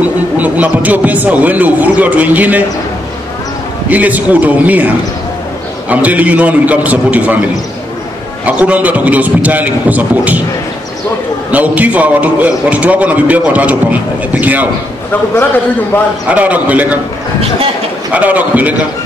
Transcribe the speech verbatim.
unapatiwa pesa uende uvuruge watu wengine, ile siku utaumia. I'm telling you, no one will come to support your family. Hakuna mtu atakuja hospitali kukusupport. Na ukifa watoto wako na bibi yako wataachwa peke yao. Atakupeleka tu nyumbani. Hata watakupeleka. Hata watakupeleka.